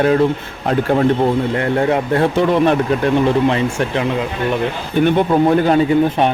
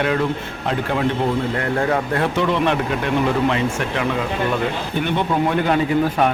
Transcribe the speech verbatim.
ആരോടും അടുക്കാൻ വേണ്ടി പോകുന്നില്ല. എല്ലാവരും അദ്ദേഹത്തോട് വന്ന് അടുക്കട്ടെ എന്നുള്ളൊരു മൈൻഡ് സെറ്റാണ് ഉള്ളത്. ഇന്നിപ്പോൾ പ്രൊമോയിൽ കാണിക്കുന്ന